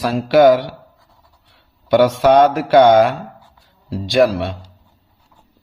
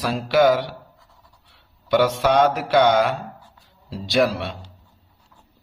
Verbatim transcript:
शंकर प्रसाद का जन्म।